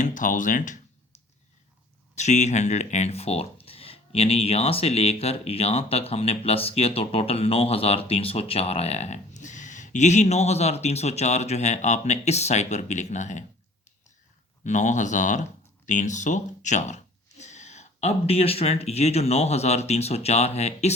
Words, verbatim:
Thousand three hundred and four, यानी यहाँ से लेकर यहाँ तक हमने प्लस किया तो टोटल नौ हज़ार तीन सौ चार आया है। यही नौ हज़ार तीन सौ चार जो है आपने इस साइड पर भी लिखना है, नौ हज़ार तीन सौ चार। अब डियर स्टूडेंट, ये जो नौ हज़ार तीन सौ चार है इस